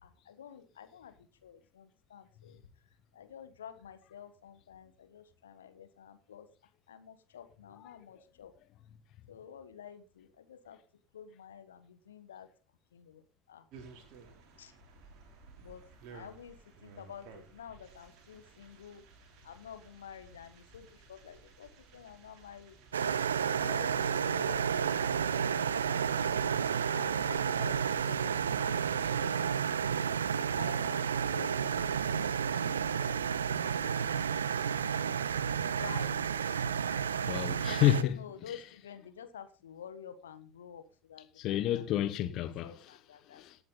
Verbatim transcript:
ah, I don't I don't have a choice. You understand? So I just drag myself sometimes. I just try my best, and plus I must chop now. Now I must chop. So what will I do? I just have to close my eyes and be doing that cooking work. Ah, Business still. but I Yeah. always used to think Yeah, about it now that I'm still single. I'm not even married, and it's so difficult. Like, what if when I'm not married? Wow. So those children, they just have to hurry up and grow up so that they So you can know, marry tuwon and get shinkafa. settled, and that's it.